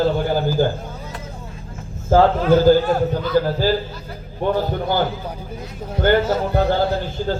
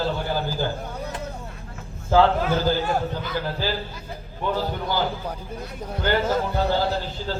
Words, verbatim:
बघायला मिळत आहे. सात विरुद्ध एकच समीकरण असेल. बोनस गुणमान प्रयत्न मोठा झाला तर निश्चितच